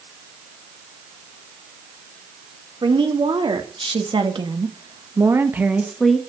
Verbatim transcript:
"Bring me water," she said again, more imperiously